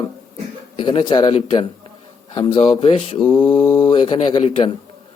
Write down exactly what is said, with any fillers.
এখানে চার আলিফ টান, হামজা ও পেশ উ, এখানে এক আলিফ টান,